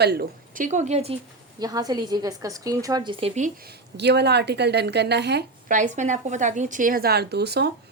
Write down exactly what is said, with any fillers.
पल्लू। ठीक हो गया जी। यहाँ से लीजिएगा इसका स्क्रीनशॉट जिसे भी ये वाला आर्टिकल डन करना है। प्राइस मैंने आपको बता दी है छः हज़ार दो सौ।